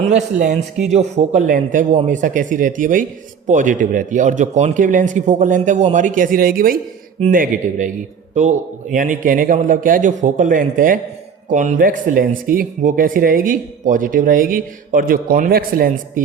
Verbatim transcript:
Convex lens की जो focal length है वो हमेशा कैसी रहती है भाई, पॉजिटिव रहती है, और जो कॉनकेव लेंस की फोकल लेंथ है वो हमारी कैसी रहेगी भाई, नेगेटिव रहेगी। तो यानी कहने का मतलब क्या है, जो फोकल लेंथ है कॉन्वेक्स लेंस की वो कैसी रहेगी, पॉजिटिव रहेगी, और जो कॉन्वेक्स लेंस की